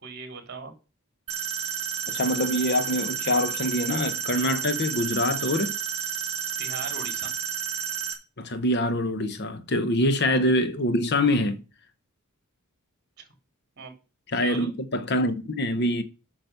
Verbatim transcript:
कोई एक बताओ आप। अच्छा, मतलब ये आपने चार ऑप्शन दिए ना, कर्नाटक, गुजरात और बिहार उड़ीसा। अच्छा, बिहार और उड़ीसा, तो ये शायद उड़ीसा में है। अच्छा। हाँ, शायद, चलो। मतलब पक्का नहीं, मैं अभी